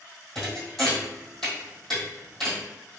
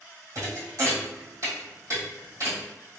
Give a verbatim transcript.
(no speech)